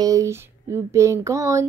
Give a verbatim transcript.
days you've been gone.